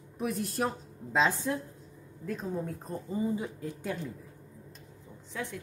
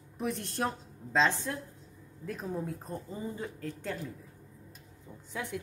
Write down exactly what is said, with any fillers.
position basse dès que mon micro-ondes est terminé. Donc ça, c'est